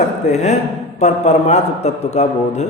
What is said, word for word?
सकते हैं, पर परमात्म तत्व का बोध